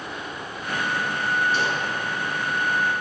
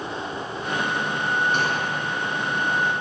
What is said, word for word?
(no speech)